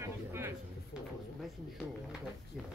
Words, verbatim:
Yeah, making sure I got, you know.